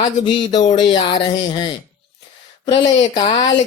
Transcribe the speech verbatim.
आग भी दौड़े आ रहे हैं। प्रलय काल